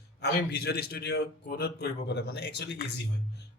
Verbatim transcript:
আমি visual studio কোডত কৰিব গ'লে মানে একচুৱেলি ইজি হয়